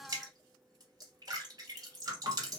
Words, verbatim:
(no speech)